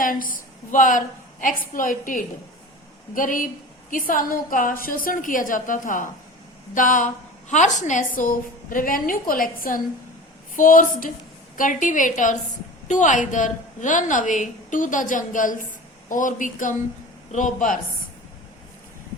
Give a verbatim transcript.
वर exploited, गरीब किसानों का शोषण किया जाता था। The harshness of revenue collection forced cultivators to either run away to the jungles और बिकम robbers।